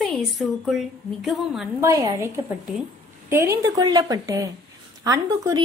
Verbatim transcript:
இயேசுவுக்குள் மிகவும் அன்பாய் அழைக்கப்பட்டு தெரிந்து கொள்ளப்பட்ட அன்புக்குரிய